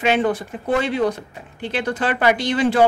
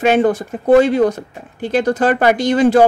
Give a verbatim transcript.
Friend हो सकते हैं, कोई भी हो सकता है, ठीक है। तो थर्ड पार्टी इवन जॉब